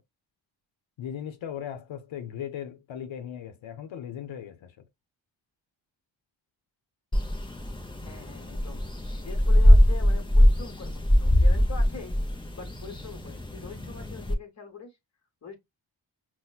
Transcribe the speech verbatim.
যে জিনিসটা ওরে আস্তে আস্তে গ্রেটের তালিকায় নিয়ে গেছে, এখন তো লেজেন্ড হয়ে গেছে আসলে। বিরাট কোহলি হচ্ছে মানে পরিশ্রম করে, ট্যালেন্ট তো আছে বাট পরিশ্রম করে। রোহিত শর্মা দিকে খেয়াল করিস, রোহিত